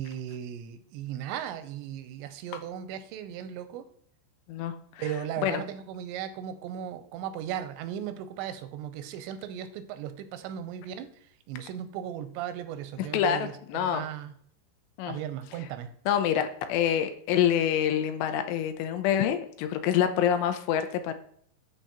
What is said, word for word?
Y, y nada, y, y ha sido todo un viaje bien loco. No. Pero la verdad no Bueno, tengo como idea cómo, cómo, cómo apoyar. A mí me preocupa eso, como que sí, siento que yo estoy, pa- lo estoy pasando muy bien y me siento un poco culpable por eso. Creo que claro, necesito no. más, Mm. apoyar más. Cuéntame. No, mira, eh, el, el embara- eh, tener un bebé, yo creo que es la prueba más fuerte